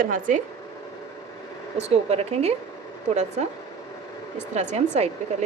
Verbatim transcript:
तरह से उसको ऊपर रखेंगे, थोड़ा सा इस तरह से हम साइड पे कर लेंगे।